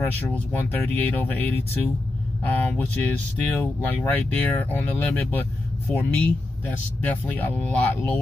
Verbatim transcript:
pressure was one thirty-eight over eighty-two, um, which is still like right there on the limit, but for me, that's definitely a lot lower.